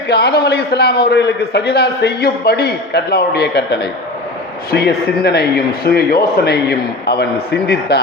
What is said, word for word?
ஆதம் அலைஹிஸ்ஸலாம் அவர்களுக்கு சஜிதா செய்யும்படி அல்லாஹ்வுடைய கட்டளை. சுய சிந்தனையும் சுய யோசனையும் அவன் சிந்தித்தான்.